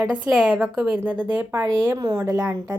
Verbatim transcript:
ഇവിടെ സ്ലേവൊക്കെ വരുന്നത് ഇതേ പഴയ മോഡലാണ് കേട്ടോ.